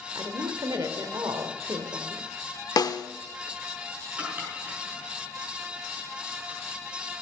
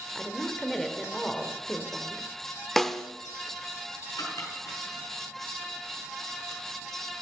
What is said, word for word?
I did not commit it at all to a point.